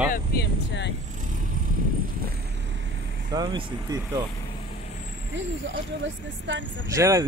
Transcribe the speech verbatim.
Ja pijem čaj. Sam misli ti to. Jezus, očeo sve stanica.